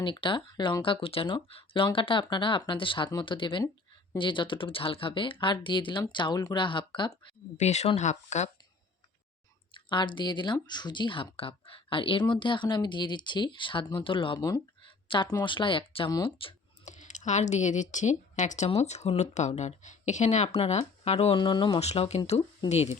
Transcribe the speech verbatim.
খানিকটা লঙ্কা কুচানো, লঙ্কাটা আপনারা আপনাদের স্বাদ মতো দেবেন, যে যতটুকু ঝাল খাবে। আর দিয়ে দিলাম চাউল গুঁড়া হাফ কাপ, বেসন হাফ কাপ, আর দিয়ে দিলাম সুজি হাফ কাপ। আর এর মধ্যে এখন আমি দিয়ে দিচ্ছি স্বাদ মতো লবণ, চাট মশলা এক চামচ, আর দিয়ে দিচ্ছি এক চামচ হলুদ পাউডার। এখানে আপনারা আরও অন্য অন্য মশলাও কিন্তু দিয়ে দিন।